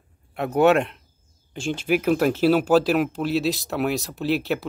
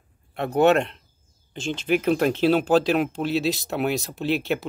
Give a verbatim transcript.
Agora, a gente vê que um tanquinho não pode ter uma polia desse tamanho. Essa polia aqui é